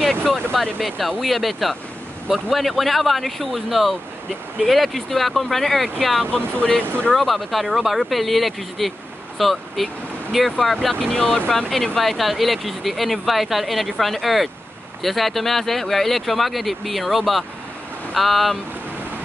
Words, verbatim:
You throw the body better, way better. But when it, when you have on the shoes now, the, the electricity will come from the earth can't come through the, through the rubber because the rubber repel the electricity. So it therefore blocking you out from any vital electricity, any vital energy from the earth. Just like to me I say, we are electromagnetic being rubber. Um,